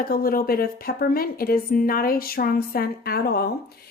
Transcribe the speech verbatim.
like a little bit of peppermint. It is not a strong scent at all.